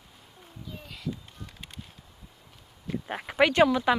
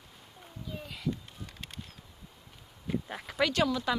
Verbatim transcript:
Nie. Tak, pojdziemy tam.